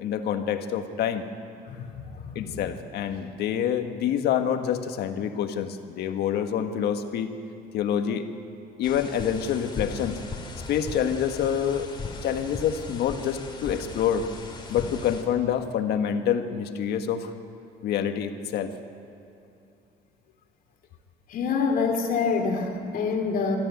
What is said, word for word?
in the context of time itself. And they these are not just scientific questions, they borders on philosophy, theology, even essential reflections. Space challenges uh, challenges us not just to explore but to confront the fundamental mysteries of reality itself. Yeah, well said. And uh,